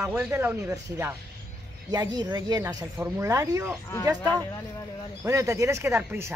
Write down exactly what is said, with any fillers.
la web de la universidad y allí rellenas el formulario ah, y ya vale, está. Vale, vale, vale. Bueno, te tienes que dar prisa.